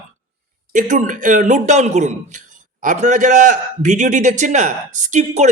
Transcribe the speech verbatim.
একটু note down করুন। আপনারা যারা ভিডিওটি দেখছেন না, স্কিপ করে